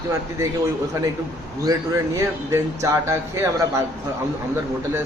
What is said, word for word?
মাতৃ দেখে ওই ওখানে একটু ঘুরে টুরে নিয়ে দেন চাটা খেয়ে আমরা আমাদের হোটেলে